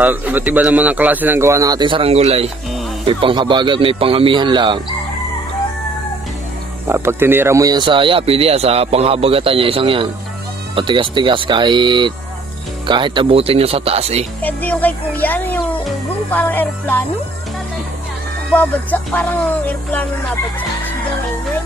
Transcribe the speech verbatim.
Uh, iba't iba naman ang klase ng gawa ng ating saranggulay. Mm. May panghabagat, may pangamihan lang. Uh, pag tinira mo yan sa yapi, diya, sa panghabagatan niya, isang yan. Patigas-tigas kahit kahit abutin nyo sa taas eh. Kasi yung kay kuya, yung ugong parang aeroplano. Babagsak, parang aeroplano na bagsak. Sobrang ingay.